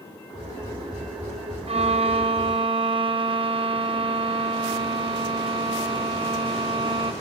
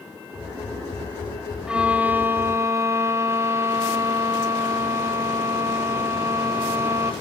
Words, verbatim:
(no speech)